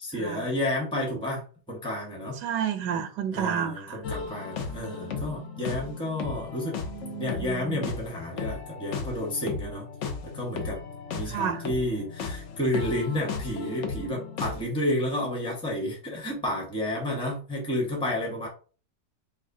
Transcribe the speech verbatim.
เสียค่ะแย้มไปถูกป่ะคนกลางอะเนาะใช่ค่ะคนเออกลางคค่ะนกลางกลางเออก็แย้มก็รู้สึกเนี่ยแย้มเนี่ยมีปัญหาเนี่ยแหละกับแย้มก็โดนสิงอะเนาะแล้วก็เหมือนกับมีฉาค่ะกที่กลืนลิ้นเนี่ยผีผีแบบตัดลิ้นตัวเองแล้วก็เอามายัดใส่ปากแย้มอะนะให้กลืนเข้าไปอะไรประมาณ